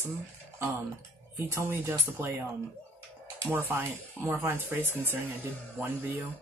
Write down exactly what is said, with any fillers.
Um, he told me just to play um, Mortifying, Mortifying Phrase, considering I did one video